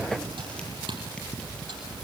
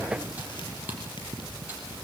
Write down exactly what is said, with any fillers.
(no speech)